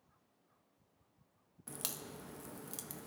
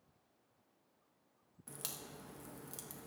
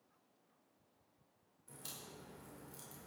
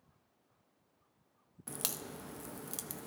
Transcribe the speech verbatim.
(no speech)